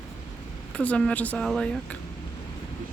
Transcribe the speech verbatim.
Позамерзала як.